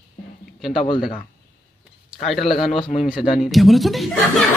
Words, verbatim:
Kenta बोल देगा काइटर लगान बस मुई मिसे जानी क्या बोला तूने।